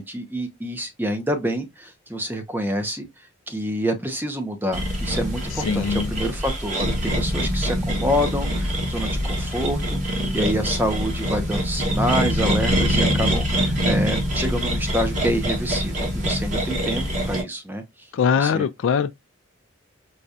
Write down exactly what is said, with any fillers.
E e e ainda bem que você reconhece que é preciso mudar, isso é muito importante, é o Sim. primeiro fator. Olha, tem pessoas que se acomodam, zona de conforto, e aí a saúde vai dando sinais, alertas e acabam, eh, chegando num estágio que é irreversível. E você ainda tem tempo para isso, né. Você Claro, claro.